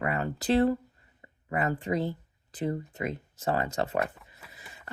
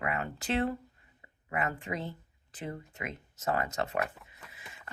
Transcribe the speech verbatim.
round two, round three, two, three, so on and so forth.